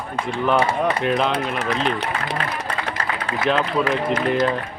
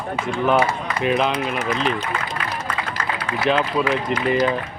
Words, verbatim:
ಜಿಲ್ಲಾ ಕ್ರೀಡಾಂಗಣದಲ್ಲಿ ವಿಜಯಪುರ ಜಿಲ್ಲೆಯ